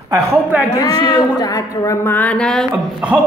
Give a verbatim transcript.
I hope that gives you... Doctor Romano. I hope